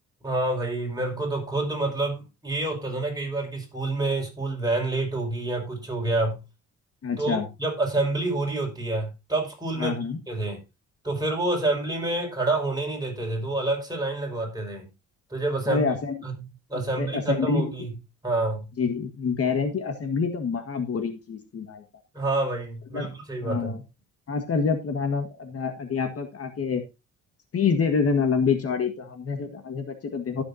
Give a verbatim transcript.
हाँ भाई, मेरे को तो खुद मतलब ये होता था ना कई बार कि स्कूल में स्कूल वैन लेट होगी या कुछ हो गया, तो अच्छा। जब असेंबली हो रही होती है तब स्कूल में हाँ हाँ। पूछते थे। तो फिर वो असेंबली में खड़ा होने नहीं देते थे, तो वो अलग से लाइन लगवाते थे। तो जब अरे असेंबली असें अरे असेंबली खत्म असेंबली। होगी। हाँ। जी जी, हम कह रहे हैं कि असेंबली तो महा बोरिंग चीज थी भाई साहब। हाँ भाई, मतलब बिल्कुल सही बात है। हाँ, खासकर जब प्रधान अध्यापक आके स्पीच देते थे ना लंबी चौड़ी, तो हमने से आधे बच्चे तो बेहोश